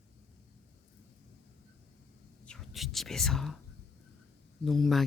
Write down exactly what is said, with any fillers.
뒷집에서 농막